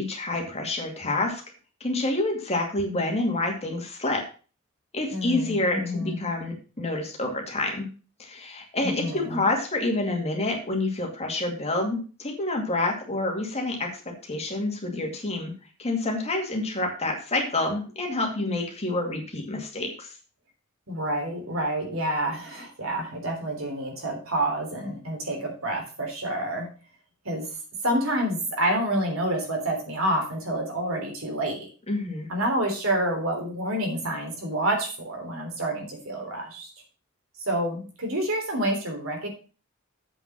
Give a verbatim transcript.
Each high-pressure task can show you exactly when and why things slip. It's easier to Mm-hmm. become noticed over time. And if you Mm-hmm. pause for even a minute when you feel pressure build, taking a breath or resetting expectations with your team can sometimes interrupt that cycle and help you make fewer repeat mistakes. Right, right. Yeah. Yeah, I definitely do need to pause and and take a breath for sure. Because sometimes I don't really notice what sets me off until it's already too late. I'm Mhm. not always sure what warning signs to watch for when I'm starting to feel rushed. So, could you share some ways to recognize